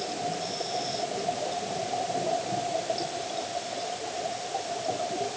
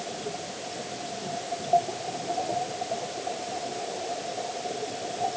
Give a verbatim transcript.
(no speech)